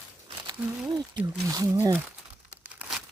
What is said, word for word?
จุ่มจริงอ่ะ